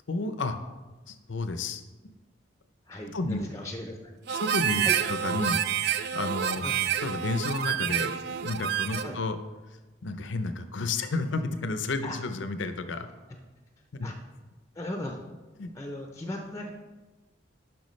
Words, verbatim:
とあ、そうです。はい、外に何ですか？教えてください。外にいるはい。日とかに、あの、はい。例えば電車の中で、なんかこのはい。人、なんか変な格好してるなみたいな、それでチラチラ見たりとか。あ、なるほど。あの、決まった